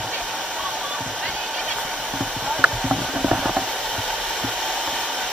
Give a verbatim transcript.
(no speech)